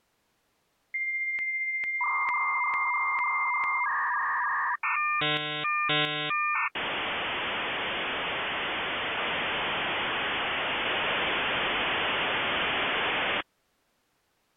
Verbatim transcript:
(no speech)